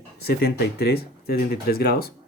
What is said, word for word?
setenta y tres, setenta y tres grados.